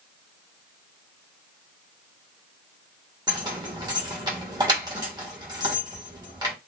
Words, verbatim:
(no speech)